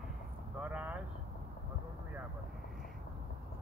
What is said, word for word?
Darázs az odujában.